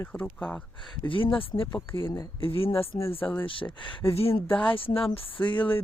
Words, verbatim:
руках. Він нас не покине, Він нас не залишить, Він дасть нам сили